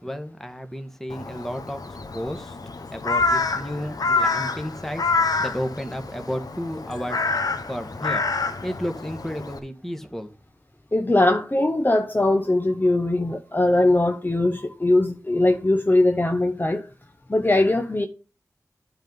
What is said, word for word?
Well, I have been seeing a lot of posts about this new glamping site that opened up about two hours from here. It looks incredibly peaceful. Glamping, that sounds intriguing. Uh, I'm not use, use like usually the camping type, but the idea of being